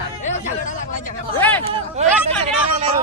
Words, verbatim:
लागला